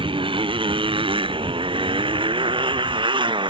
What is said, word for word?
(no speech)